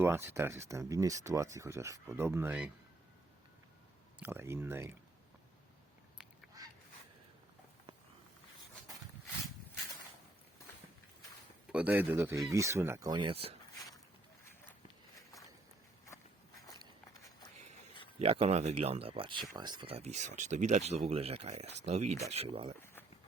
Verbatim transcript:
sytuacji. Teraz jestem w innej sytuacji, chociaż w podobnej, ale innej. Podejdę do tej Wisły na koniec. Jak ona wygląda? Patrzcie Państwo, ta Wisła. Czy to widać, że to w ogóle rzeka jest? No widać chyba, ale